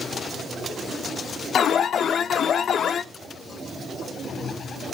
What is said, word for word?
(no speech)